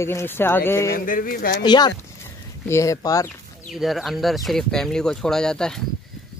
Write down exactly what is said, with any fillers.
लेकिन इससे आगे अंदर भी यार ये है पार्क, इधर अंदर सिर्फ फैमिली को छोड़ा जाता है,